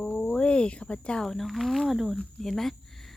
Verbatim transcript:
โอ้ยข้าพเจ้าเนาะดูเห็นไหม